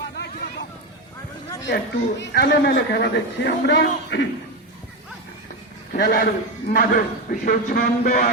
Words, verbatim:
একটু এলোমেলো খেলা দেখছি আমরা, খেলার মাঝে বিশেষ ছন্দ